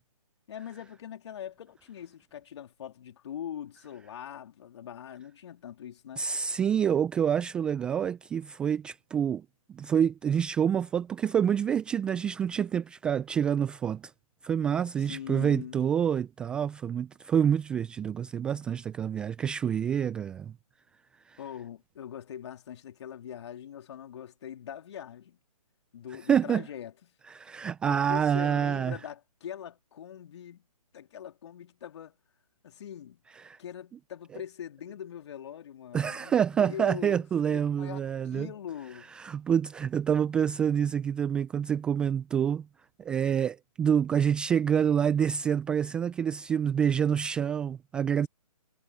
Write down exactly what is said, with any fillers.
É, mas é porque naquela época não tinha isso de ficar tirando foto de tudo, celular, blá, blá, blá, não tinha tanto isso, né? Sim, o que eu acho legal é que foi tipo. Foi, a gente tirou uma foto porque foi muito divertido, né? A gente não tinha tempo de ficar tirando foto. Foi massa, a gente Sim. aproveitou e tal. Foi muito, foi muito divertido. Eu gostei bastante daquela viagem. Cachoeira. Ou eu gostei bastante daquela viagem, eu só não gostei da viagem, do, do trajeto. Não sei se você lembra Ah, daquela Kombi, daquela Kombi que tava assim, que era, tava precedendo o meu velório, mano. Meu eu Deus, o que que foi lembro, velho. aquilo? Putz, eu tava pensando nisso aqui também quando você comentou. É, do, a gente chegando lá e descendo, parecendo aqueles filmes beijando o chão,